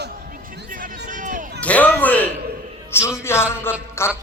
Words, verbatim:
계엄을 준비하는 것 같,